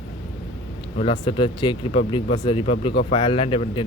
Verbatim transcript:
লাস্টেরটা check Republic বা Republic of Ireland এবং